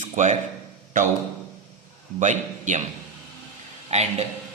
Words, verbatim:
square tau by m, and